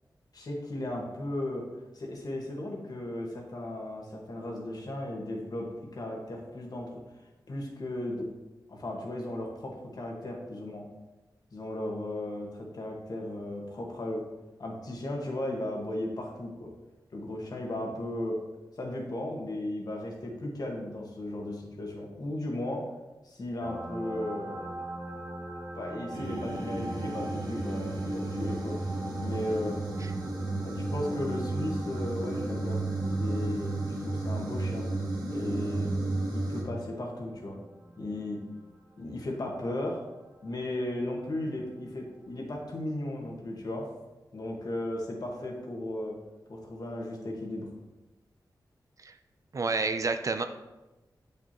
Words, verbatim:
Je sais qu'il est un peu. C'est c'est- c'est drôle que certains, certaines races de chiens ils développent des caractères plus d'entre. Plus que. de- Enfin, tu vois, ils ont leur propre caractère, plus ou moins. Ils ont leur euh, trait de caractère euh, propre à eux. Un petit chien, tu vois, il va aboyer partout, quoi. Le gros chien, il va un peu. Ça dépend, mais il va rester plus calme dans ce genre de situation. Ou du moins, s'il a un peu. euh, Bah, et s'il n'est pas très bien éduqué, bah, du coup, il va, il va crier, quoi. Mais. euh, je pense que le Suisse, euh, ouais, je suis d'accord. Il est- je trouve que c'est un beau chien. Et il peut passer partout, tu vois. Il, il fait pas peur, mais non plus, il est, il fait, il est pas tout mignon non plus, tu vois. Donc, euh, c'est parfait pour, euh, pour trouver un juste équilibre. Ouais, exactement.